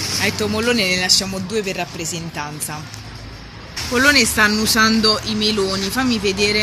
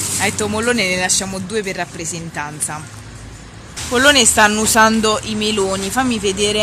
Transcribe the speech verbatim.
Ai Tomollone ne lasciamo due per rappresentanza. Pollone sta annusando i meloni, fammi vedere.